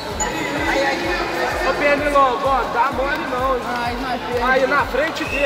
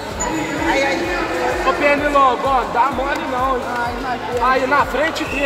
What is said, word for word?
Ô, Pernilão, dá mole não. Aí na frente dele.